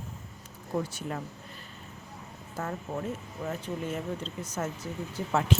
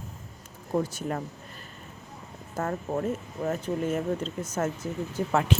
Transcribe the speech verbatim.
করছিলাম। তারপরে ওরা চলে যাবে, ওদেরকে সাজিয়ে গুজিয়ে পাঠিয়ে